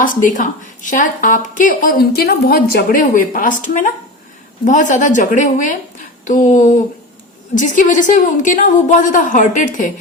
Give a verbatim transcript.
Past देखा, शायद आपके और उनके ना बहुत झगड़े हुए, पास्ट में ना बहुत ज्यादा झगड़े हुए, तो जिसकी वजह से उनके ना वो बहुत ज्यादा हर्टेड थे।